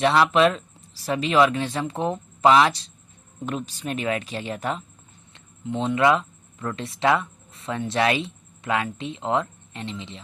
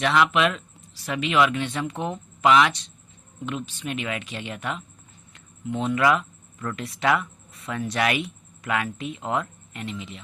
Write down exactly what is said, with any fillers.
जहाँ पर सभी ऑर्गेनिज्म को पांच ग्रुप्स में डिवाइड किया गया था, मोनरा, प्रोटिस्टा, फंजाई, प्लांटी और एनिमेलिया।